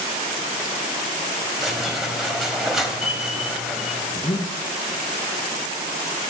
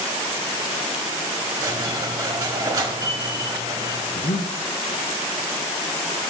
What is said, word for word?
Mm-hmm.